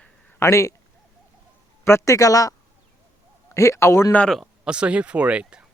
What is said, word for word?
आणि प्रत्येकाला हे आवडणारं असं हे फळ आहे.